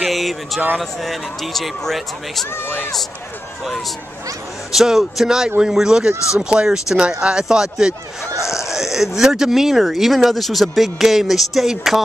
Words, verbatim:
Gabe and Jonathan and D J Britt to make some plays. plays. So tonight, when we look at some players tonight, I thought that uh, their demeanor, even though this was a big game, they stayed calm.